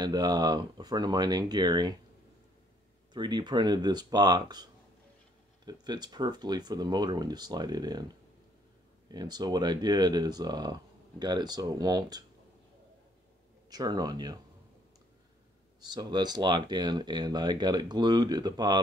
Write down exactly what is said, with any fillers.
And uh, a friend of mine named Gary three D printed this box that fits perfectly for the motor when you slide it in. And so what I did is uh, got it so it won't churn on you. So that's locked in, and I got it glued at the bottom.